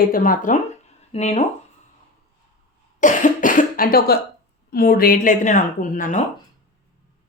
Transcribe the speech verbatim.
అయితే మాత్రం నేను అంటే ఒక మూడు రేట్లు అయితే నేను అనుకుంటున్నాను.